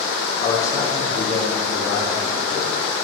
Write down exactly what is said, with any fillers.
Our second beginning